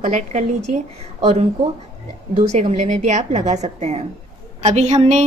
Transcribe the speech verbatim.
Collect कर लीजिए और उनको दूसरे गमले में भी आप लगा सकते हैं। अभी हमने